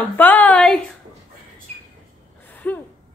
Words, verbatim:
Bye.